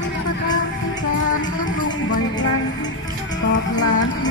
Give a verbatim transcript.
การการลุงใบไกลตอบหลาน